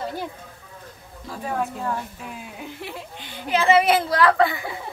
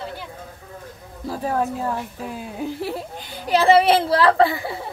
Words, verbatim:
No te bañaste. Ya está bien guapa.